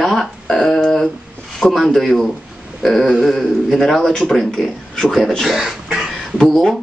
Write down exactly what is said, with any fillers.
Я е, командою е, генерала Чупринки Шухевича було